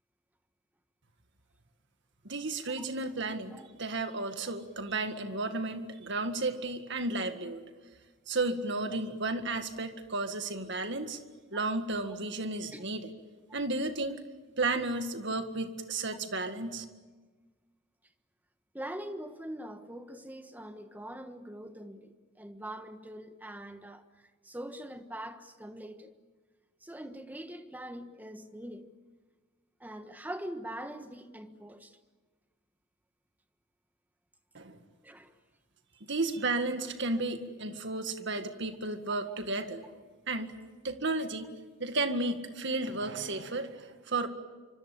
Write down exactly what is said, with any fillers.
These regional planning, they have also combined environment, ground safety and livelihood. So ignoring one aspect causes imbalance, long-term vision is needed. And do you think planners work with such balance? Planning often uh, focuses on economic growth only, environmental and uh, social impacts come later. So, integrated planning is needed. And how can balance be enforced? These balanced can be enforced by the people work together and technology that can make field work safer for